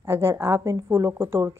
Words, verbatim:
अगर आप इन फूलों को तोड़